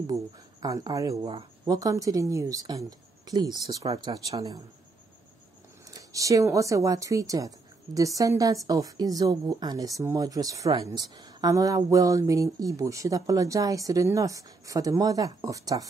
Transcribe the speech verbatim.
Igbo and Arewa. Welcome to the news and please subscribe to our channel. Seun Osewa tweeted, "Descendants of Nzogbu and his murderous friends, another well-meaning Igbo should apologize to the North for the murder of Tafa."